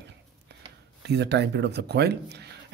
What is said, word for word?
T is the time period of the coil.